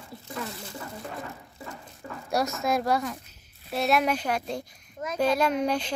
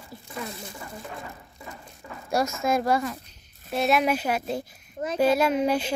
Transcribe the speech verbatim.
Dostlar, baxın. Belə məşədi, belə məşədi.